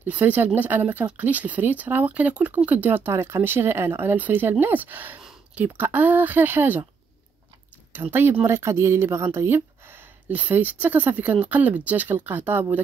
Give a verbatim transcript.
الفريته البنات انا ما كنقليش الفريت، راه واقيلا كلكم كديروا الطريقه ماشي غير انا انا الفريته البنات كيبقى اخر حاجه كنطيب المريقه ديالي اللي باغا نطيب الفريت حتى كصافي كنقلب الدجاج كنلقاه طاب